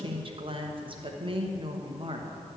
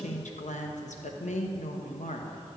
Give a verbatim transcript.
exchange glances, but made no remark.